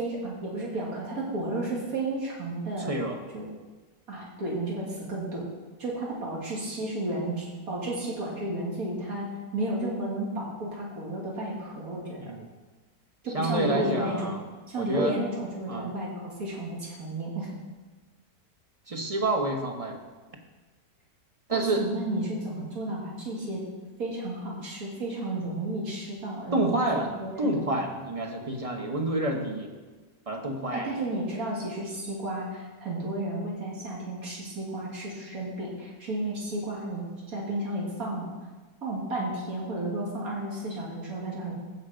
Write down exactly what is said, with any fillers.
非常也不是表壳，它的果肉是非常的脆弱，就啊，对，你这个词更对，就它的保质期是源保质期短是源自于它没有任何能保护它果肉的外壳，我觉得，就不像榴莲那种，像榴莲那种就是它的外壳非常的强硬。其实西瓜我也放外壳，但是那你是怎么做到把这些非常好吃、非常容易吃到的冻坏了？冻坏了，应该是冰箱里温度有点低。把它冻坏。但是你知道，其实西瓜很多人会在夏天吃西瓜吃生病，是因为西瓜你在冰箱里放放半天，或者说放二十四小时之后，它就很